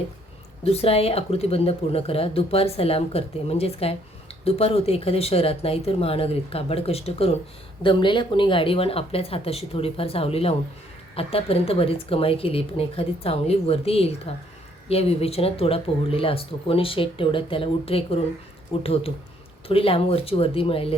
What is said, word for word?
दुसरा आहे आकृतीबंध पूर्ण करा. दुपार सलाम करते म्हणजेच काय, दुपार होते एखाद्या शहरात नाही तर महानगरीत काबाड कष्ट करून दमलेल्या कोणी गाडीवान आपल्याच हाताशी थोडीफार सावली लावून आत्तापर्यंत बरीच कमाई केली पण एखादी चांगली वर्दी येईल का या विवेचनात थोडा पोहडलेला असतो. कोणी शेट तेवढ्यात त्याला उठरे करून उठवतो. थोडी लांबवरची वर्दी मिळाली